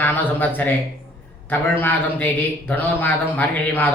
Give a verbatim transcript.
நாம சம்பத்சரே தமிழ் மாதம் தேதி தனுர் மாதம் மார்கழி மாதம்